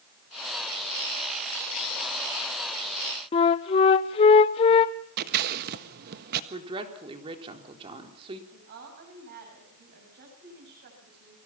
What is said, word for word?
We're dreadfully rich, Uncle John, so you... All other matters we are justly instructed to